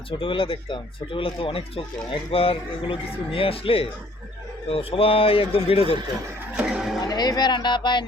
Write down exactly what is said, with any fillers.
ছোটবেলা দেখতাম, ছোটবেলা তো অনেক চলতো। একবার এগুলো কিছু নিয়ে আসলে তো সবাই একদম বেড়ে ধরতো।